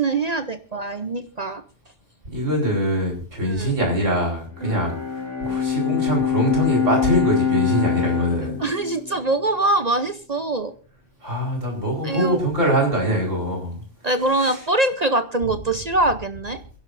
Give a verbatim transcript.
해야 될 거 아닙니까? 이거는 변신이 아니라 그냥 시궁창 구렁텅이에 빠뜨린 거지. 변신이 아니라 이거는. 아니 진짜 먹어봐. 맛있어. 아, 나 먹어보고 평가를 하는 거 아니야 이거. 네, 그러면 뿌링클 같은 것도 싫어하겠네?